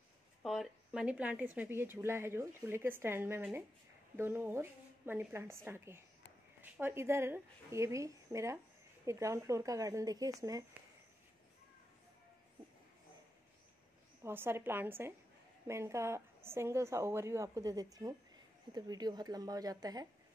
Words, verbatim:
और money plant इसमें भी ये झूला है, जो झूले के स्टैंड में मैंने दोनों ओर मनी प्लांट्स टाँके। और इधर ये भी मेरा ये ग्राउंड फ्लोर का गार्डन देखिए, इसमें बहुत सारे प्लांट्स हैं। मैं इनका सिंगल सा ओवरव्यू आपको दे देती हूँ, तो वीडियो बहुत लंबा हो जाता है।